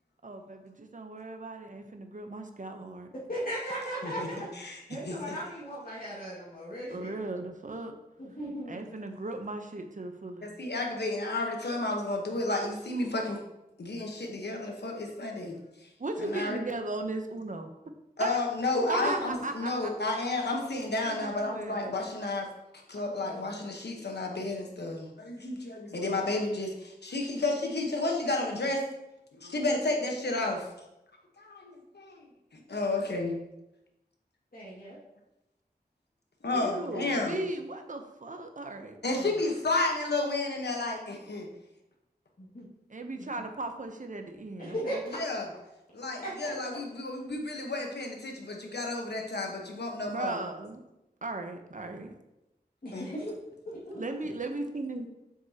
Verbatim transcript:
Oh, baby, just don't worry about it. I ain't finna grip my scalp hard. I don't even want my hair done no more. Really? For real, the fuck? I ain't finna grip my shit to the fullest. See, aggravating. I already told him I was gonna do it. Like, you see me fucking getting shit together. The fuck is Sunday. What you getting together on this Uno? Um, no, I am. No, I am. I'm sitting down now, but I was like washing our club, like washing the sheets on our bed and stuff. And then my baby just, she keep, she keep, what she got on the dress? She better take that shit off. Oh, okay. Dang it. Oh, damn. Gee, what the fuck? Alright. And she be sliding a little wind in there like. And be trying to pop her shit at the end. Yeah. Like, yeah, like we, we we really wasn't paying attention, but you got over that time, but you won't no more. Alright, alright. Let me, let me think.